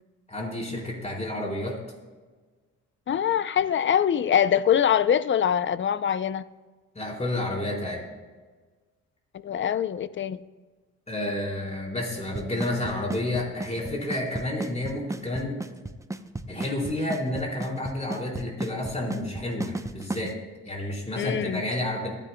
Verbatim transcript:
عندي شركة تعديل عربيات. اه، حلوة قوي. آه، ده كل العربيات ولا ع- انواع معينة؟ لا، كل العربيات عادي. حلوة قوي. وايه تاني؟ أه بس ما بتجيلنا مثلا عربية، هي فكرة كمان إن هي ممكن كمان. الحلو فيها إن أنا كمان بعدل العربيات اللي بتبقى أصلا مش حلوة بالذات، يعني مش مثلا بتبقى امم. جاية عربية